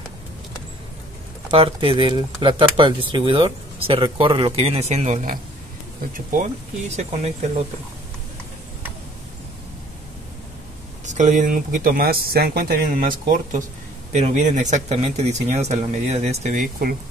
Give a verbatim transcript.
parte de la tapa del distribuidor, se recorre lo que viene siendo la, el chupón y se conecta el otro. Es que le vienen un poquito más, si se dan cuenta vienen más cortos, pero vienen exactamente diseñados a la medida de este vehículo.